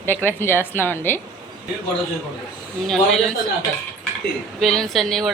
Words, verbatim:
Decoration చేస్తున్నామండి. Balloons అన్నీ కూడా